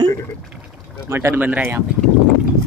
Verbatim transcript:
Mutton बन रहा है यहाँ पे।